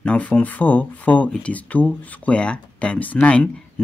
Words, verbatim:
Now from four, four it is two square times nine.